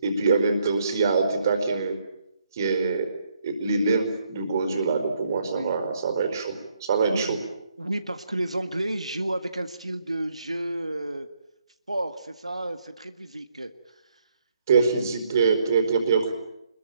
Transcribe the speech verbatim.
et puis en même temps aussi, il y a Arteta qui est, qui est l'élève de Guardiola. Donc pour moi, ça va, ça va être chaud. Ça va être chaud. Oui, parce que les Anglais jouent avec un style de jeu fort, c'est ça, c'est très physique. Très physique, très, très, très percutant.